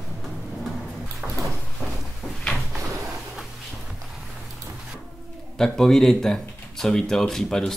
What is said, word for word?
Tak povídejte, co víte o případu